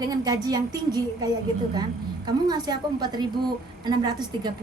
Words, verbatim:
dengan gaji yang tinggi kayak gitu kan, kamu ngasih aku empat ribu enam ratus tiga puluh